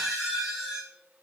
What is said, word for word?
(no speech)